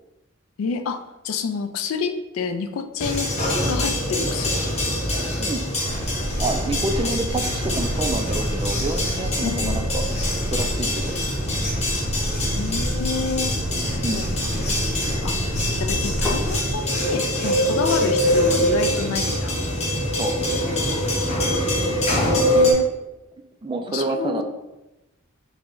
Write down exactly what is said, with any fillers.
えー、あ、じゃあその薬ってニコチンが入ってる薬とかですか？うん。あ、ニコチニルパッチとかもそうなんだろうけど、病院のやつの方がなんかプラスチックで。うん。あ、じゃあ別にタバコにこだわる必要は意外とないんだ。そう。もうそれはただ